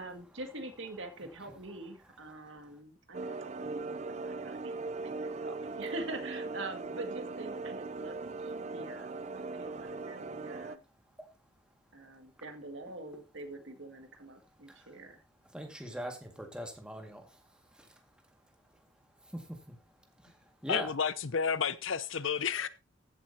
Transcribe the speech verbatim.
Um, just anything that could help me. Um, I don't know. um, but just things I just love to eat. Yeah. Um, down below, they would be willing to come up and share. I think she's asking for a testimonial. Yeah. I would like to bear my testimony.